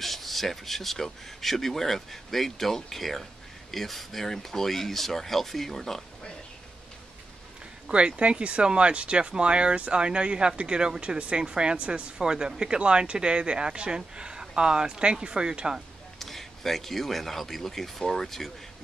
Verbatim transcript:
San Francisco should be aware of. They don't care if their employees are healthy or not. Great. Thank you so much, Jeff Myers. I know you have to get over to the Saint Francis for the picket line today, the action. Uh, thank you for your time. Thank you, and I'll be looking forward to